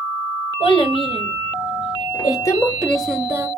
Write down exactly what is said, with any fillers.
Hola, miren, estamos presentando